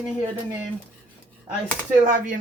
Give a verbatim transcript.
You hear the name. I still have you